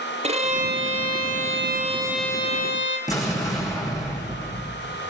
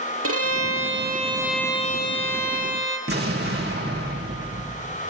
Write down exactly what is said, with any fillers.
(no speech)